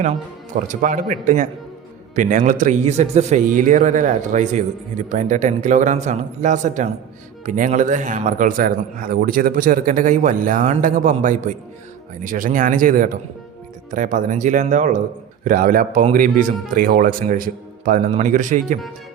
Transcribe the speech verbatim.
കുറച്ച് പാട് പെട്ട് ഞാൻ. പിന്നെ ഞങ്ങൾ ത്രീ സെറ്റ്സ് ഫെയിലിയർ വരെ ലാറ്ററൈസ് ചെയ്തു. ഇതിപ്പോൾ എൻ്റെ ടെൻ കിലോഗ്രാംസ് ആണ്, ലാസ്റ്റ് സെറ്റാണ്. പിന്നെ ഞങ്ങളിത് ഹാമർ കേൾസ് ആയിരുന്നു. അതുകൂടി ചെയ്തപ്പോൾ ചെറുക്കൻ്റെ കൈ വല്ലാണ്ടങ്ങ് പമ്പായിപ്പോയി. അതിനുശേഷം ഞാനും ചെയ്തു കേട്ടോ. ഇത് ഇത്ര പതിനഞ്ച് കിലോ എന്താ ഉള്ളത്. രാവിലെ അപ്പവും ഗ്രീൻ പീസും ത്രീ ഹോളക്സും കഴിച്ചു. പതിനൊന്ന് മണിക്കൊരു ഷെയ്ക്കും